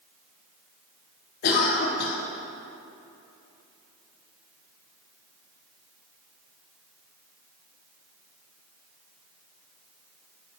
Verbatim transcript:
(no speech)